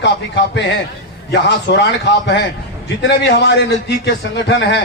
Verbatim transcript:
काफी खापे हैं, यहाँ सोरान खाप हैं, जितने भी हमारे नजदीक के संगठन हैं